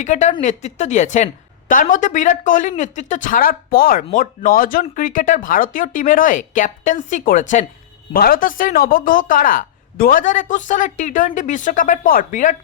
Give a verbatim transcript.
Cricketer নেতৃত্ব দিয়েছেন। তার মধ্যে বিরাট কোহলির নেতৃত্ব ছাড়ার পর মোট নজন ক্রিকেটার ভারতীয় টিমের হয়ে ক্যাপ্টেন্সি করেছেন। ভারতের সেই নবগ্রহ কারা? দু হাজার একুশ সালের টি টোয়েন্টি বিশ্বকাপের পর বিরাট